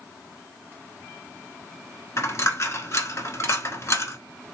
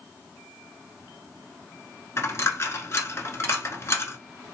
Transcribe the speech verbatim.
(no speech)